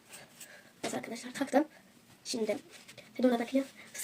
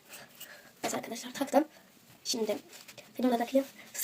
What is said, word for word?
Evet arkadaşlar taktım. Şimdi fedonadaki